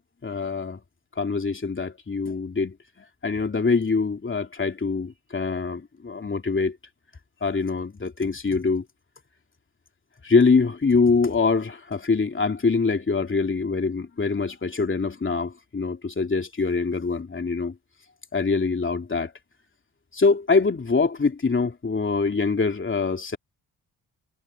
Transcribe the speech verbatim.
uh, conversation that you did, and you know the way you uh, try to uh, motivate, or you know the things you do. Really, you are uh, feeling I'm feeling like you are really very very much matured enough now, you know to suggest your younger one. And you know I really loved that. So I would walk with, you know uh, younger uh,